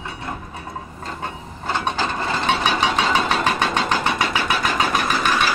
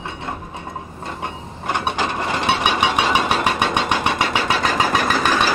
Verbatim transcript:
(no speech)